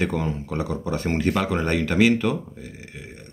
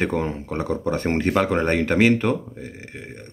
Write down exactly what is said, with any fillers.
con, con la corporación municipal, con el ayuntamiento, eh,